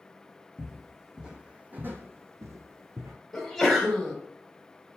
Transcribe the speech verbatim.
(no speech)